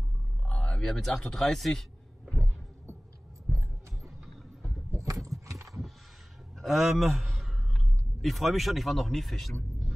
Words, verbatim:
Wir haben jetzt acht Uhr dreißig. Ähm, ich freue mich schon, ich war noch nie fischen.